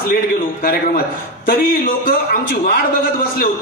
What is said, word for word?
Late गेलो कार्यक्रमात, तरी लोक आमची वाट बघत बसले होते.